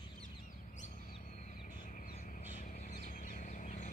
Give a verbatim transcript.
(no speech)